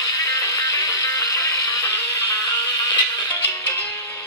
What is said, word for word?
(no speech)